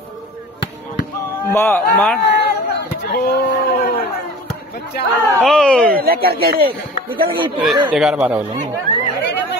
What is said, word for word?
मार मार बच्चा लेकर के देख निकल गई। ग्यारह बारह हो